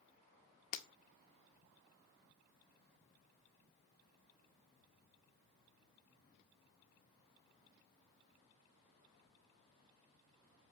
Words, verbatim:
(no speech)